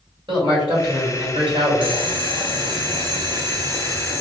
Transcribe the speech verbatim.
Philip marched up to him and burst out with